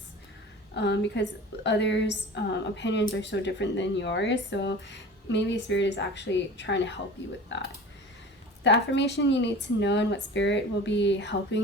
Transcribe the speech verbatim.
um, because others' um, opinions are so different than yours. So maybe Spirit is actually trying to help you with that. The affirmation you need to know and what Spirit will be helping